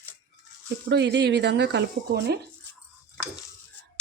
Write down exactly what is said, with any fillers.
ఇప్పుడు ఇది ఈ విధంగా కలుపుకొని